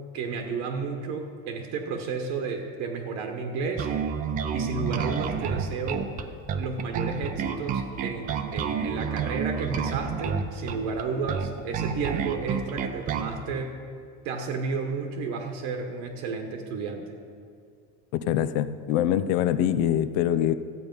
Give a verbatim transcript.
que me ayuda mucho en este proceso de, de mejorar mi inglés, y sin lugar a dudas te deseo los mayores éxitos en, en, en la carrera que empezaste. Sin lugar a dudas, ese tiempo extra que te tomaste te ha servido mucho y vas a ser un excelente estudiante. Muchas gracias. Igualmente para ti, que espero que